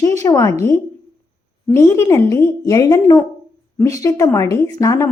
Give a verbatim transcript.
ವಿಶೇಷವಾಗಿ ನೀರಿನಲ್ಲಿ ಎಳ್ಳನ್ನು ಮಿಶ್ರಿತ ಮಾಡಿ ಸ್ನಾನ